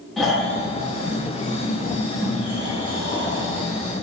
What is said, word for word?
(no speech)